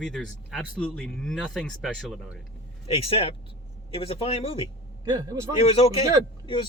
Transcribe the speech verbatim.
There's absolutely nothing special about it. Except, it was a fine movie. Yeah, it was fine. It was okay. It was good. It was